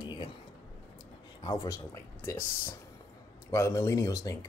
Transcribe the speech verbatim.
Our version like this. While the millennials think